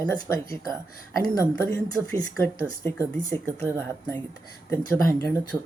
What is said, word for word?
यायलाच पाहिजे का? आणि नंतर यांचं फिसकटतंच, ते कधीच एकत्र राहत नाहीत, त्यांचं भांडणच होतं.